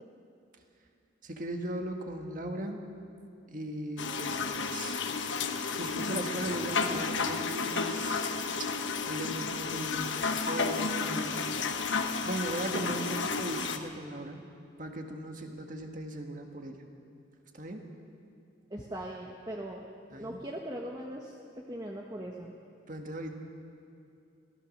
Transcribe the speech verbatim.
Si quieres yo hablo con Laura y... Bueno, voy a tomar una entrevista con Laura para que tú no, no te sientas insegura por ella. ¿Está bien? Está bien, pero ¿Está bien? No quiero que luego me andes recriminando por eso. Pero entonces ahorita...